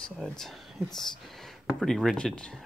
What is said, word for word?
sides. It's pretty rigid